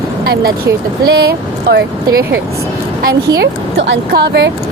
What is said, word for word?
I'm not here to play or to rehearse. I'm here to uncover